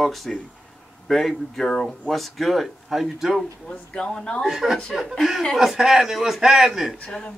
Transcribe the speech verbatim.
Dog City. Baby girl, what's good? How you do? What's going on with you? What's happening? What's happening?